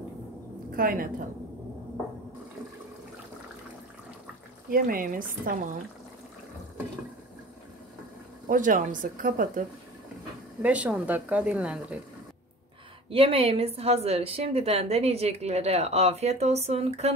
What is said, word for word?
Kaynatalım. Yemeğimiz tamam. Ocağımızı kapatıp beş on dakika dinlendirelim. Yemeğimiz hazır. Şimdiden deneyeceklere afiyet olsun.